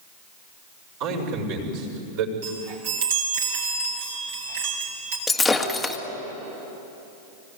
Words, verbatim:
I'm convinced that